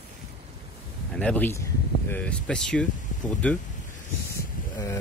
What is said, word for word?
un abri euh, spacieux pour deux.